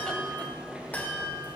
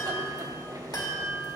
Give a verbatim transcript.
(no speech)